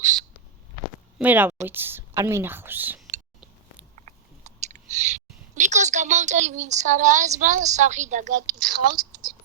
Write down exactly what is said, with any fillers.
მე რა ვიცი, არ მინახავს. მიკოს გამომწვევი ვინც არაა, ზმა სახი და გაკითხავთ.